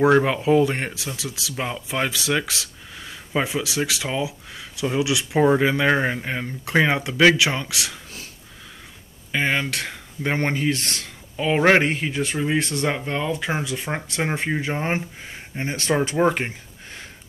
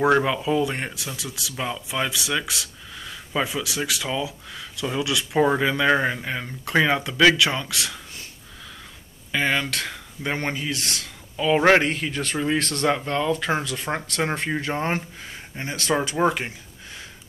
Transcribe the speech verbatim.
worry about holding it since it's about five six, five foot six tall. So he'll just pour it in there and, and clean out the big chunks. And then when he's all ready, he just releases that valve, turns the front centrifuge on, and it starts working.